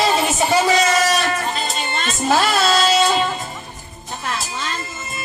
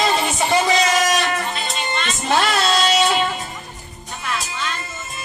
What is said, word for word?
Isa ka na. Smile.